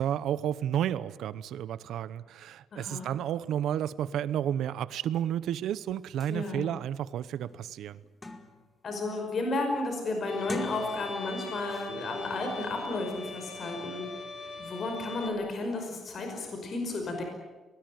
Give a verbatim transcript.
ja, auch auf neue Aufgaben zu übertragen. Es ist Aha. dann auch normal, dass bei Veränderungen mehr Abstimmung nötig ist und kleine Ja. Fehler einfach häufiger passieren. Also wir merken, dass wir bei neuen Aufgaben manchmal an alten Abläufen festhalten. Woran kann man denn erkennen, dass es Zeit ist, Routinen zu überdenken?